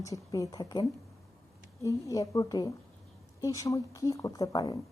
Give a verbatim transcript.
Check পেয়ে থাকেন, এই অ্যাপ্রোচে এই সময় কি করতে পারেন?